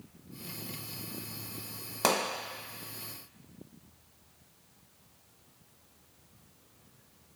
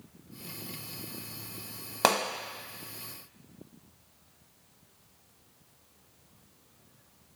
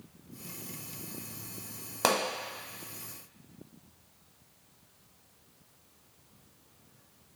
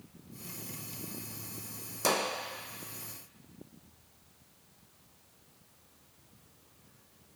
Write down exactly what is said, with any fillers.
(no speech)